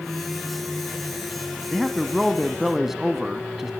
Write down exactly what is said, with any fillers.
They have to roll their bellies over to